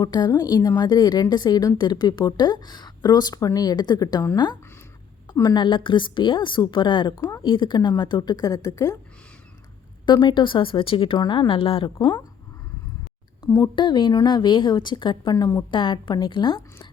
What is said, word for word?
போட்டாலும் இந்த மாதிரி ரெண்டு சைடும் திருப்பி போட்டு ரோஸ்ட் பண்ணி எடுத்துக்கிட்டோம்னா நல்லா கிறிஸ்பியாக சூப்பராக இருக்கும். இதுக்கு நம்ம தொட்டுக்கிறதுக்கு டொமேட்டோ சாஸ் வச்சுக்கிட்டோன்னா நல்லாயிருக்கும். முட்டை வேணும்னா வேக வச்சு கட் பண்ண முட்டை ஆட் பண்ணிக்கலாம்.